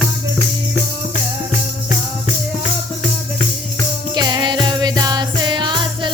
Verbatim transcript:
(no speech)